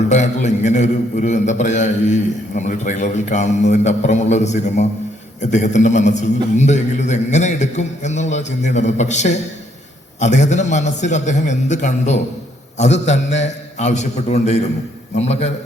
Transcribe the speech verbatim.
ആയിട്ടുള്ള ഇങ്ങനെ ഒരു ഒരു എന്താ പറയാ ഈ നമ്മൾ ട്രെയിലറിൽ കാണുന്നതിന്റെ അപ്പുറമുള്ള ഒരു സിനിമ അദ്ദേഹത്തിന്റെ മനസ്സിൽ ഉണ്ട് എങ്കിലും ഇത് എങ്ങനെ എടുക്കും എന്നുള്ള ചിന്തയുണ്ടായിരുന്നു. പക്ഷേ അദ്ദേഹത്തിന്റെ മനസ്സിൽ അദ്ദേഹം എന്ത് കണ്ടോ അത് തന്നെ ആവശ്യപ്പെട്ടുകൊണ്ടേയിരുന്നു. നമ്മളൊക്കെ